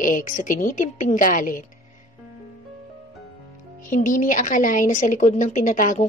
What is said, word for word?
X sa tinitimping galit. Hindi niya akalain na sa likod ng tinatagong